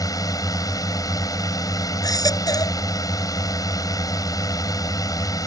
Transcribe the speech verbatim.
(no speech)